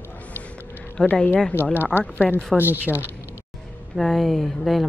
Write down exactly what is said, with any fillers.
Ở đây á, gọi là Art Van Furniture. Đây, đây là